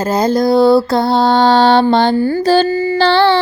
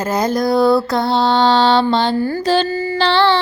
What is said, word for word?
పరలోకమందున్న